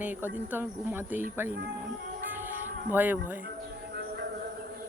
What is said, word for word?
এই কদিন তো আমি ঘুমাতেই পারিনি ভয়ে ভয়ে।